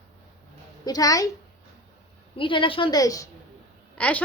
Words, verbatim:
মিঠাই মিঠাই না সন্দেশ?